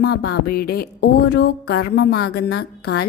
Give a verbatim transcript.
അമ്മ ബാബയുടെ ഓരോ കർമ്മമാകുന്ന കാൽ